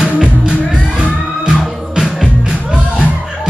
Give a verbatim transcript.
(no speech)